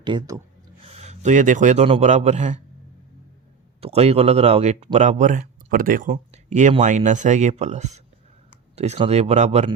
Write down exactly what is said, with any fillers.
दो। तो ये देखो ये दोनों बराबर हैं, तो कई को लग रहा होगा बराबर है, पर देखो ये माइनस है ये प्लस, तो इसका तो ये बराबर